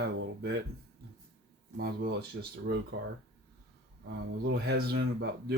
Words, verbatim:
a little bit. Might as well, it's just a road car. Uh, a little hesitant about doing